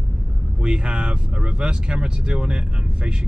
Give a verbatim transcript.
We have a reverse camera to do on it and face